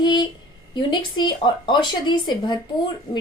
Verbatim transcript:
ही unique सी और औषधि से भरपूर